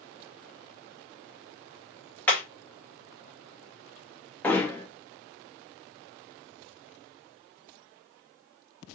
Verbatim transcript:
(no speech)